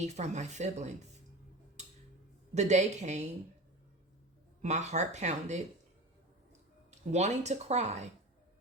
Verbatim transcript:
from my siblings. The day came, my heart pounded, wanting to cry,